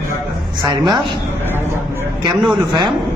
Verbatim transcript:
চার মাস কেমনে হলো ফ্যাম?